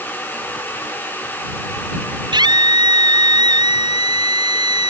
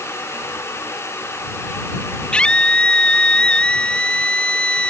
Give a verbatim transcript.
(no speech)